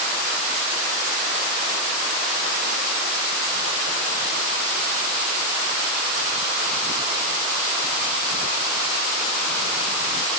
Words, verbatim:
(no speech)